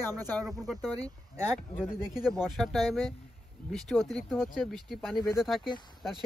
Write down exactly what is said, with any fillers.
আমরা চারা রোপণ করতে পারি। এক, যদি দেখি যে বর্ষার টাইমে বৃষ্টি অতিরিক্ত হচ্ছে, বৃষ্টি পানি বেঁধে থাকে, তার